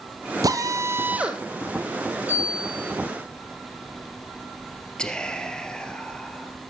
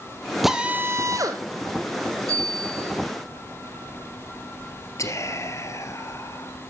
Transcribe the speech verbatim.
Damn.